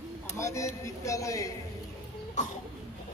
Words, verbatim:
আমাদের বিদ্যালয়ে